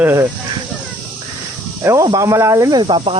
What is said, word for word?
Ewan ko, baka malalim yun. Papaka